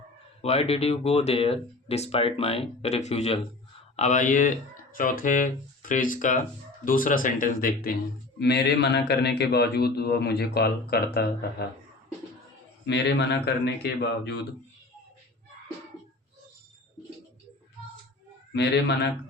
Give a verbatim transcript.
Why did you go there despite my refusal? अब आइए चौथे फ्रेज का दूसरा सेंटेंस देखते हैं। मेरे मना करने के बावजूद वह मुझे कॉल करता रहा। मेरे मना करने के बावजूद मेरे मना